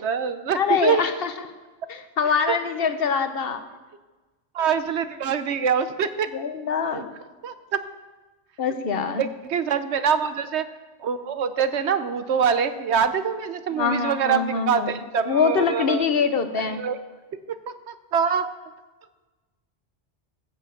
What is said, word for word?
अरे यार, हमारा टीचर चला था। हाँ इसलिए दिमाग नहीं गया उसपे। वही ना, बस यार। लेकिन सच में ना वो जैसे वो वो होते थे ना भूतों वाले, याद है तुम्हें जैसे हाँ मूवीज हाँ वगैरह हाँ में हाँ दिखाते हैं हाँ, जब वो तो लकड़ी के गेट होते हैं। हाँ